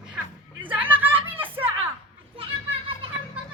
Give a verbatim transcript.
إذا زعما